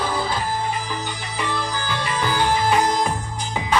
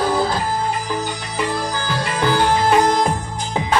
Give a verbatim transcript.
(no speech)